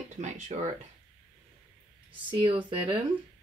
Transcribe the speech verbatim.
to make sure it seals that in.